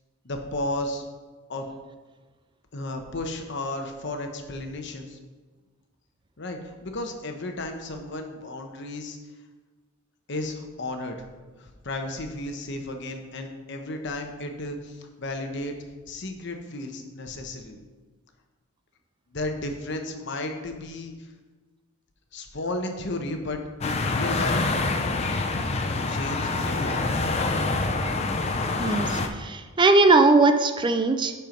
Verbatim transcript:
The pause or uh, push or for explanations, right? Because every time someone boundaries is honored, privacy feels safe again, and every time it uh, validates, secret feels necessary. That difference might be small in theory, but in real life, it changes everything. Yes. And you know what's strange?